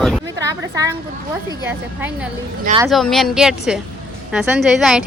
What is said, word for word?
મિત્રો આપણે સાળંગપુર પહોંચી ગયા છે ફાઇનલી. આ જો મેન ગેટ છે. સંજય જાય